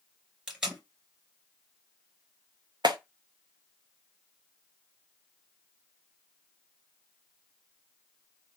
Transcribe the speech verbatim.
(no speech)